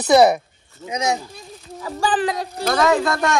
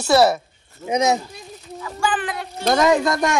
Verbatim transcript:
से अब्बा मरे बाबा बाबा